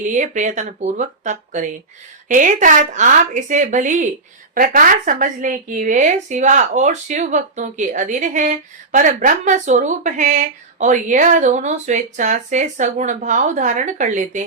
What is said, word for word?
लिए प्रयत्न पूर्वक तप करें। हे तात, आप इसे भली प्रकार समझ लें कि वे शिवा और शिव भक्तों के अधीन हैं, पर ब्रह्म स्वरूप हैं और यह दोनों स्वेच्छा से सगुण भाव धारण कर लेते हैं।